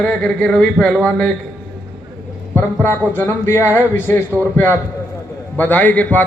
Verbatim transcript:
करके रवि पहलवान ने एक परंपरा को जन्म दिया है। विशेष तौर पे आप बधाई के पात्र